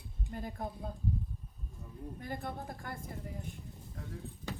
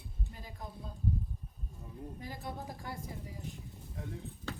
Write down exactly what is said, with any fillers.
Melek abla. Melek abla da Kayseri'de yaşıyor. Elif.